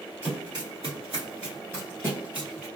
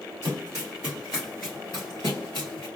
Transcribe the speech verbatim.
(no speech)